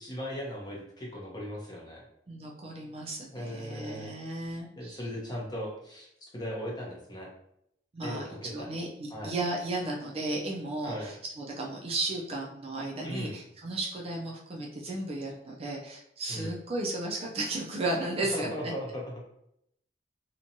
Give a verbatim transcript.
一番嫌な思い出って結構残りますよね。残りますうーん。ね。で、それでちゃんと宿題を終えたんですね。円がまあ、解けた。一応ね、いはい。嫌嫌なので、円も、はい。そう、だからもういっしゅうかんの間に、うん。その宿題も含めて全部やるので、すっうん。ごい忙しかった記憶があるんですよね。